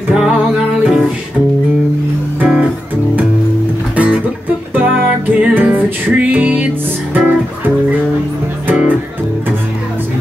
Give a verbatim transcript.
Dog on a leash, barking for treats.